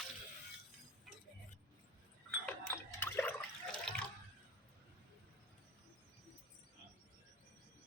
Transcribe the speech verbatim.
(no speech)